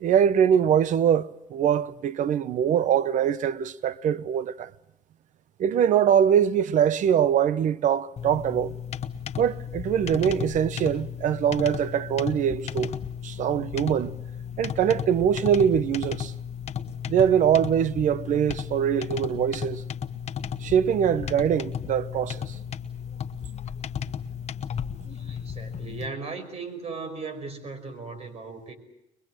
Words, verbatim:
A I training voiceover work becoming more organized and respected over the time. It may not always be flashy or widely talk, talked about, but it will remain essential as long as the technology aims to sound human and connect emotionally with users. There will always be a place for real human voices, shaping and guiding the process. Exactly. And I think uh, we have discussed a lot about it.